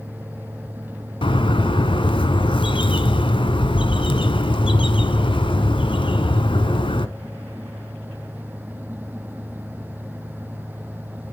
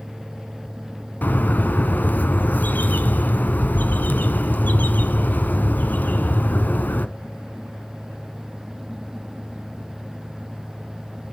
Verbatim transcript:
(no speech)